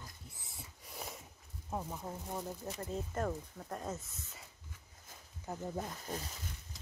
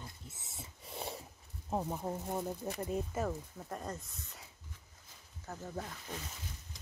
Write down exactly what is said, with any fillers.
Oh, mahuhulog ako dito. Mataas. Pababa ako.